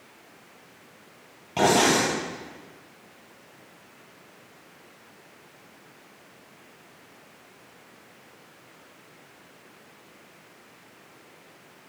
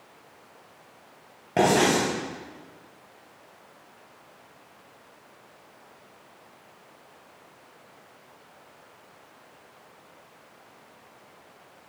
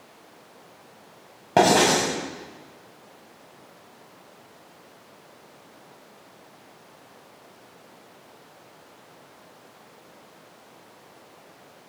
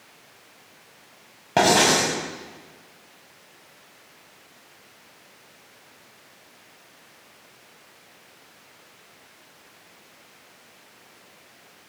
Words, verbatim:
(no speech)